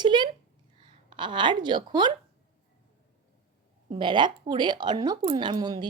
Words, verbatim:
ছিলেন। আর যখন ব্যারাকপুরে অন্নপূর্ণার মন্দির